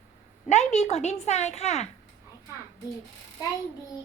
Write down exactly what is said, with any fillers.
ได้ดีกว่าดินทรายค่ะใช่ค่ะดีได้ดี